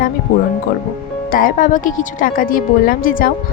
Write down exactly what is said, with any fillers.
আমি পূরণ করব। তাই বাবাকে কিছু টাকা দিয়ে বললাম যে যাও